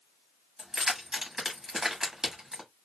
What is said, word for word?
(no speech)